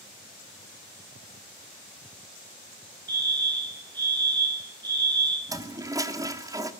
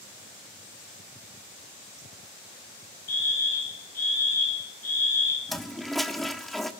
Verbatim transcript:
(no speech)